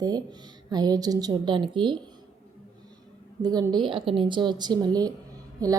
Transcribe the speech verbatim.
వస్తే అయోధ్యను చూడడానికి. ఇదిగోండి అక్కడి నుంచి వచ్చి మళ్ళీ ఇలా